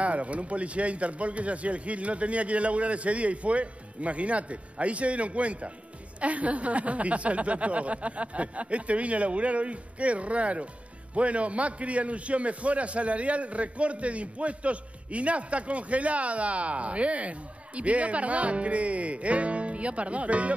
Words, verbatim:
Claro, con un policía de Interpol que se hacía el gil. No tenía que ir a laburar ese día y fue, imagínate, ahí se dieron cuenta. Y saltó todo. Este vino a laburar hoy, qué raro. Bueno, Macri anunció mejora salarial, recorte de impuestos y nafta congelada. Muy bien. Y pidió Bien, perdón. Macri, ¿eh? Pidió perdón.